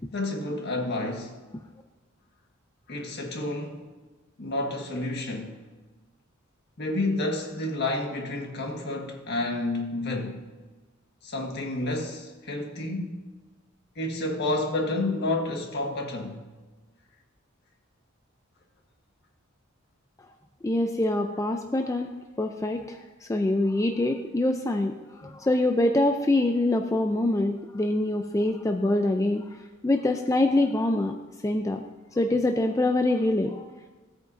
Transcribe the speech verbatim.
That's a good advice. It's a tool, not a solution. Maybe that's the line between comfort and will. Something less healthy. It's a pause button, not a stop button. Yes, yeah, pass button. Perfect. So you eat it, you sign. So you better feel for a moment, then you face the world again with a slightly warmer center. So it is a temporary relief.